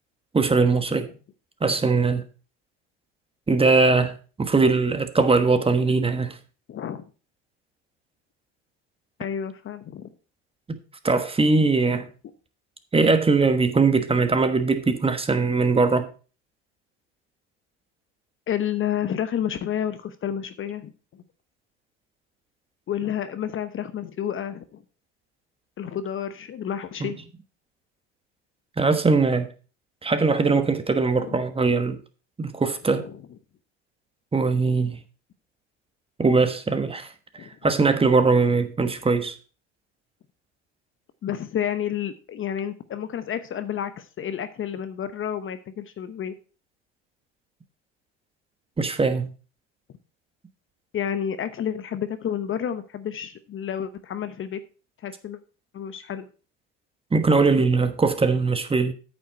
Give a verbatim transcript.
كشري المصري. حاسس إن ده المفروض الطبق الوطني لينا يعني. ايوه فعلا. تعرف في إيه أكل بيكون بيت لما يتعمل بالبيت بيكون أحسن من بره؟ الفراخ المشوية والكفتة المشوية، ولا مثلا فراخ مسلوقة، الخضار المحشي. حاسس إن الحاجة الوحيدة اللي ممكن تتاكل من بره هي ال- الكفتة و... وبس يعني. حاسس إن أكل بره ما بيكونش كويس. بس يعني ال... يعني انت- ممكن اسألك سؤال بالعكس، ايه الاكل اللي من بره وما يتاكلش بالبيت؟ مش فاهم. يعني اكل بتحب تاكله من بره وما تحبش لو اتعمل في البيت تحس انه مش حلو. ممكن أقول الكفتة المشوية.